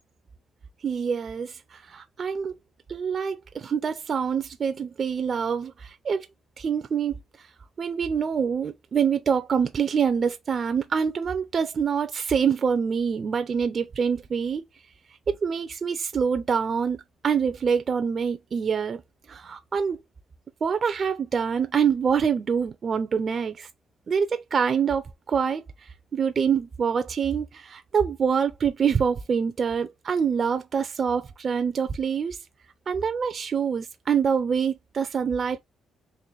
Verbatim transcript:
Yes, and like the sounds will we love if think me when we know when we talk completely understand. Antumam does not same for me, but in a different way. It makes me slow down and reflect on my year, on what I have done and what I do want to next. There is a kind of quiet beauty in watching the world prepare for winter. I love the soft crunch of leaves under my shoes and the way the sunlight